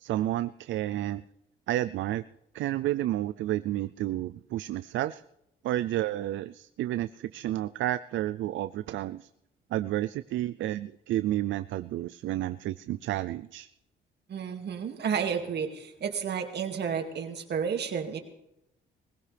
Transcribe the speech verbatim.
Someone can I admire can really motivate me to push myself, or just even a fictional character who overcomes adversity and give me mental boost when I'm facing challenge. Mm-hmm. I agree. It's like indirect inspiration.